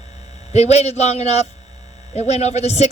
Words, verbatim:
They waited long enough. It went over the six